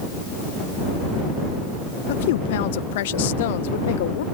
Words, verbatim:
A few pounds of precious stones would make a